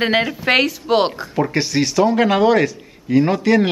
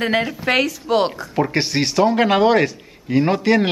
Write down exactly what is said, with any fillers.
tener Facebook. Porque si son ganadores y no tienen